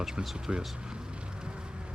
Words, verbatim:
Zobaczmy, co tu jest.